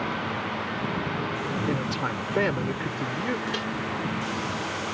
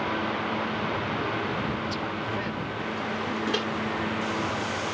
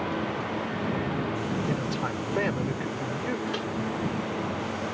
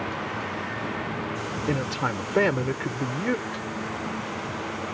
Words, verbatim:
In a time of famine, it could be used.